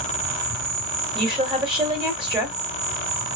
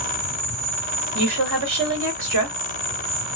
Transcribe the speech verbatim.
You shall have a shilling extra.